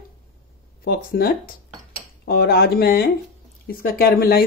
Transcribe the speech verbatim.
फॉक्सनट। और आज मैं इसका कैरमलाइज